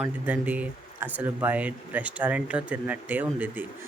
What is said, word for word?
బాగుంటుందండి. అసలు బయట రెస్టారెంట్లో తిన్నట్టే ఉండిద్ది.